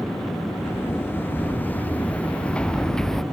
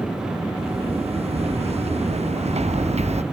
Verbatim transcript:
(no speech)